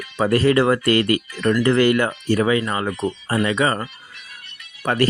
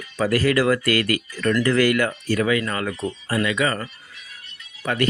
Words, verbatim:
పదిహేడవ తేదీ రెండు వేల ఇరవై నాలుగు అనగా పదిహేను